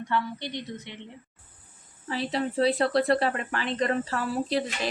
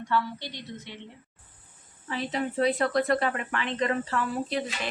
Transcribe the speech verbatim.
થવા મૂકી દીધું છે. એટલે અહીં તમે જોઈ શકો છો કે આપણે પાણી ગરમ થવા મૂક્યું હતું